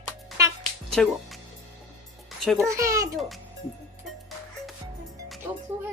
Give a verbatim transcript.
최고. 최고. 또 해줘. 또 또 해.